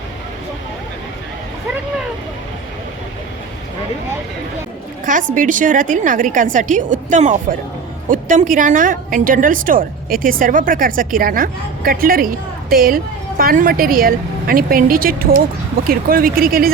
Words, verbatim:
खास बीड शहरातील नागरिकांसाठी उत्तम ऑफर. उत्तम किराणा अँड जनरल स्टोअर येथे सर्व प्रकारचा किराणा, कटलरी, तेल, पान मटेरियल आणि पेंडीचे ठोक व किरकोळ विक्री केली